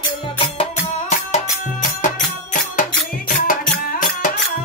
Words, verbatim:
(no speech)